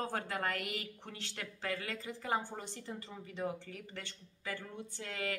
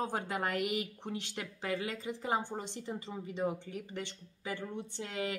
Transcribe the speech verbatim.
Over de la ei cu niște perle, cred că l-am folosit într-un videoclip, deci cu perluțe